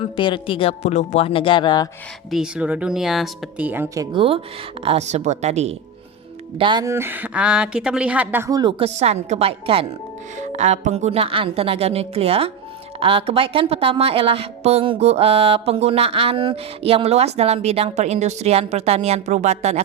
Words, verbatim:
Hampir tiga puluh buah negara di seluruh dunia seperti yang cikgu uh, sebut tadi. Dan uh, kita melihat dahulu kesan kebaikan uh, penggunaan tenaga nuklear. Uh, kebaikan pertama ialah penggu, uh, penggunaan yang meluas dalam bidang perindustrian, pertanian, perubatan,